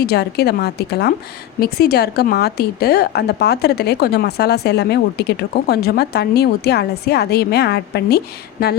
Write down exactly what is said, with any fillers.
ஜாருக்கு இதை மாற்றிக்கலாம். மிக்ஸி ஜாருக்கு மாற்றிட்டு அந்த பாத்திரத்திலே கொஞ்சம் மசாலாஸ் எல்லாமே ஒட்டிக்கிட்டு இருக்கும். கொஞ்சமாக தண்ணி ஊற்றி அலசி அதையுமே ஆட் பண்ணி நல்லா